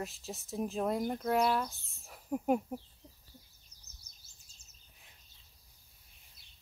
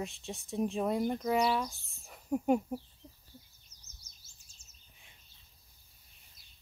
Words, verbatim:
Just enjoying the grass.